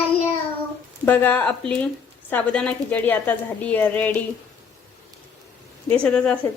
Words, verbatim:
बघा आपली साबुदाणा खिचडी आता झाली आहे रेडी. दिसतच असेल